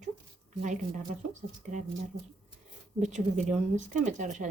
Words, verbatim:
ላይክ እንዳረሱ፣ ሰብስክራይብ እንዳረሱ ብችሉ ቪዲዮውን እስከ መጨረሻ